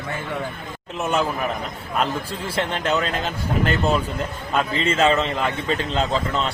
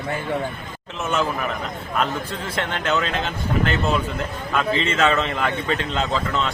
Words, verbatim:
పిల్లలాగా ఉన్నాడు ఆయన. ఆ లుక్స్ చూసి ఏంటంటే ఎవరైనా కానీ స్టన్ అయిపోవాల్సిందే. ఆ బీడీ తాగడం, ఇలా అగ్గిపెట్టిన ఇలా కొట్టడం,